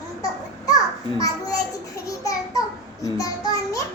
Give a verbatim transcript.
तो तो बाजूला चिखली तळतो, तळतो आणि